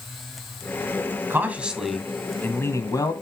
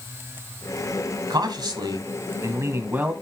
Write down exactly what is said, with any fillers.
Cautiously, and leaning well